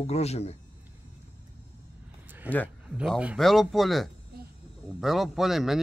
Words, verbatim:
ugroženi. Ne. A u Belopolje, u Belopolje meni